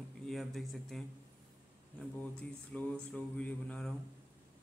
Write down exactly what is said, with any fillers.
ये आप देख सकते हैं मैं बहुत ही स्लो स्लो वीडियो बना रहा हूँ।